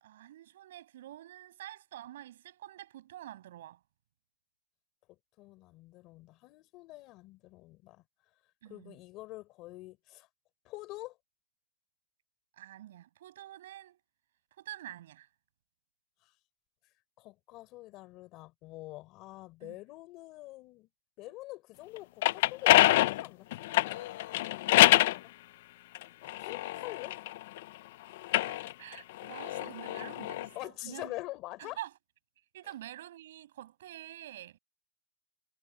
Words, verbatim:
아, 한 손에 들어오는 사이즈도 아마 있을 건데 보통은 안 들어와. 보통은 안 들어온다. 한 손에 안 들어온다. 그리고 음. 이거를 거의 포도? 아니야. 포도는 포도는 아니야. 겉과 속이 다르다고. 아, 메론은 메론은 그 정도로 겉과 속이 다르지 않나? 아, 진짜 메론 맞아? 일단 메론이 겉에